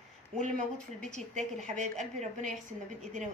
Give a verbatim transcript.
واللي موجود في البيت يتاكل يا حبايب قلبي. ربنا يحسن ما بين ايدينا